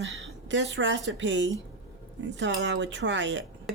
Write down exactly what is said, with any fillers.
this recipe and thought I would try it.